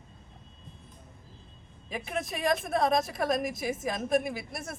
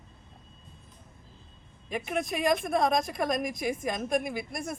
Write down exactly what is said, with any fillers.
ఎక్కడ చేయాల్సిన అరాచకాలన్నీ చేసి అందరినీ విట్నెసెస్